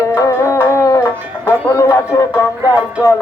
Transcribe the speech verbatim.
বোতলে আছে গঙ্গার জল।